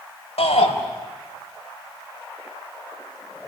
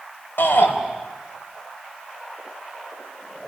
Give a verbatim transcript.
Oh!